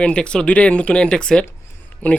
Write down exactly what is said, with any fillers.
এনটেক্স দুইটাই নতুন এনটেক্সের উনি